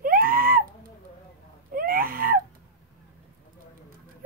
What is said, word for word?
No! No!